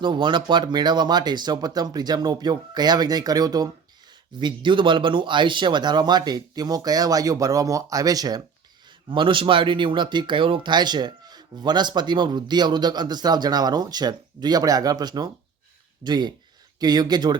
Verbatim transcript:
નો વર્ણપટ મેળવવા માટે સૌપ્રથમ પ્રિઝમનો ઉપયોગ કયા વૈજ્ઞાનિક કર્યો હતો? વિદ્યુત બલ્બનું આયુષ્ય વધારવા માટે તેમાં કયા વાયુઓ ભરવામાં આવે છે? મનુષ્યમાં આયોડિનની ઉણપથી કયો રોગ થાય છે? વનસ્પતિમાં વૃદ્ધિ અવરોધક અંતસ્રાવ જણાવવાનો છે. જોઈએ આપણે આગળ પ્રશ્નો જોઈએ કે યોગ્ય જોડ